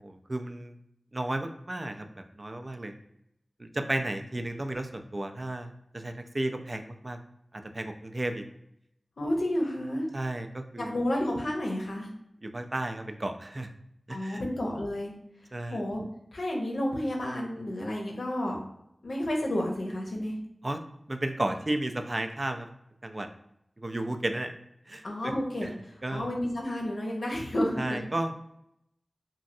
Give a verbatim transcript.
โอ้โฮ คือมันน้อยมาก ๆ ครับ แบบน้อยมาก ๆ เลย จะไปไหนทีหนึ่งต้องมีรถส่วนตัว ถ้าจะใช้แท็กซี่ก็แพงมาก ๆ อาจจะแพงกว่ากรุงเทพอีก อ๋อ จริงเหรอคะ? ใช่ ก็คือยากรู้แล้วอยู่ภาคไหนคะ? อยู่ภาคใต้ครับ เป็นเกาะ อ๋อ เป็นเกาะเลย ใชโอ้โ่ ฮ ถ้าอย่างงี้โรงพยาบาล หรืออะไรอย่างงี้ ก็ไม่ค่อยสะดวกอะสิคะใช่ไหม? อ๋อ มันเป็นเกาะที่มีสะพานข้ามครับ จังหวัด ผมอยู่ภูเก็ตนั่นแหละ อ๋อ ภูเก็ต ก็ อ๋อ มันมีสะพานอยู่เนาะ ยังได้ อยู่ ใช่ ก็